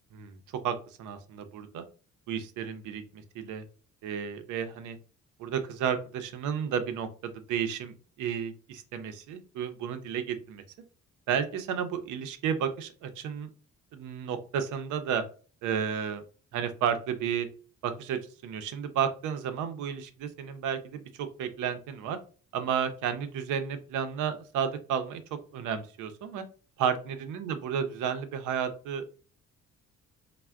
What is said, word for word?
Hımm, çok haklısın aslında burada. Bu hislerin birikmesiyle, eee, ve, hani, burada kız arkadaşının da bir noktada değişim, eee, istemesi ve bunu dile getirmesi belki sana bu ilişkiye bakış açın noktasında da, eee, hani, farklı bir bakış açısı sunuyor. Şimdi baktığın zaman bu ilişkide senin belki de birçok beklentin var ama kendi düzenine, planına sadık kalmayı çok önemsiyorsun ve partnerinin de burada düzenli bir hayatı